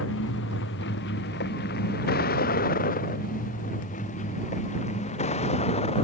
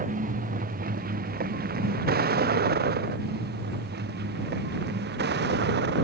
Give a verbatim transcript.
(no speech)